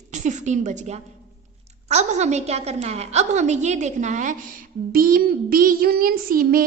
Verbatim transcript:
Fifteen बच गया। अब हमें क्या करना है, अब हमें ये देखना है बी बी यूनियन सी में